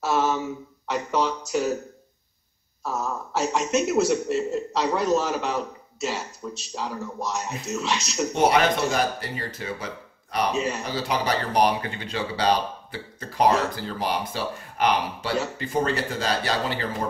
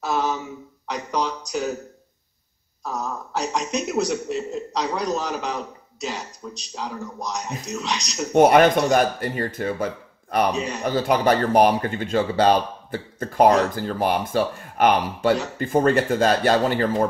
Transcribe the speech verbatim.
um, I thought to, uh, I, I think it was a, it, I write a lot about death, which I don't know why I do. I just, well, I have some just, of that in here too, but um, yeah. I was going to talk about your mom because you have a joke about the, the cards yeah. and your mom. So, um, but yeah. before we get to that, yeah, I want to hear more about